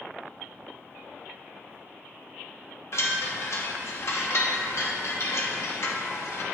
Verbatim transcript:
(no speech)